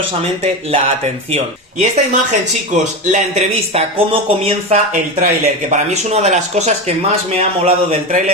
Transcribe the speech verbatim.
la atención. Y esta imagen, chicos, la entrevista, cómo comienza el tráiler, que para mí es una de las cosas que más me ha molado del tráiler.